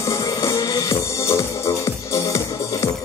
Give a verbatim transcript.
(no speech)